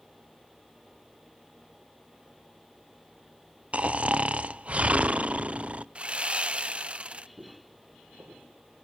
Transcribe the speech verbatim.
(no speech)